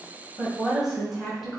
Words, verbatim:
But what a syntactical